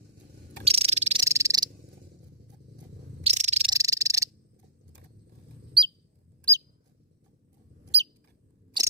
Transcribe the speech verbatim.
(no speech)